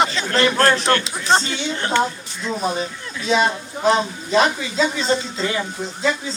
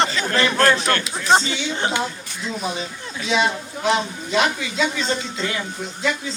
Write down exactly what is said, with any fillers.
щоб всі так думали. Я вам дякую, дякую за підтримку, дякую